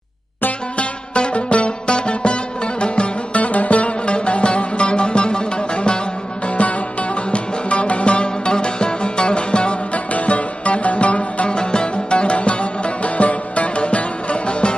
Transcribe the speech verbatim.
(no speech)